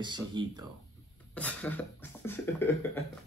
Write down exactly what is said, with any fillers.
Shahid though.